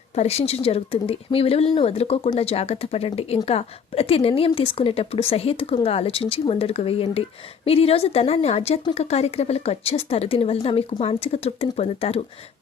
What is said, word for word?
పరీక్షించడం జరుగుతుంది. మీ విలువలను వదులుకోకుండా జాగ్రత్త పడండి. ఇంకా ప్రతి నిర్ణయం తీసుకునేటప్పుడు సహేతుకంగా ఆలోచించి ముందడుగు వేయండి. మీరు ఈరోజు ధనాన్ని ఆధ్యాత్మిక కార్యక్రమాలకు ఖర్చు చేస్తారు. దీనివల్ల మీకు మానసిక తృప్తిని పొందుతారు.